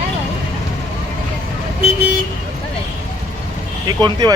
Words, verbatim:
ही कोणती